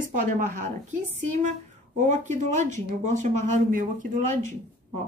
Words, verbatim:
Vocês podem amarrar aqui em cima ou aqui do ladinho. Eu gosto de amarrar o meu aqui do ladinho, ó.